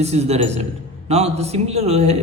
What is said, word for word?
This is the result. Now the similar